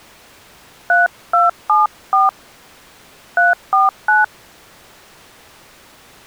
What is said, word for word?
(no speech)